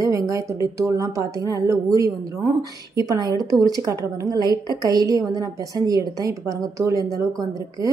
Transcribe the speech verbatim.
வெங்காயத்துடைய தோல்லாம் பார்த்தீங்கன்னா நல்லா ஊறி வந்துடும். இப்போ நான் எடுத்து உரிச்சு காட்டுற பாருங்கள். லைட்டாக கையிலேயே வந்து நான் பிசைஞ்சி எடுத்தேன். இப்போ பாருங்கள் தோல் எந்த அளவுக்கு வந்திருக்கு.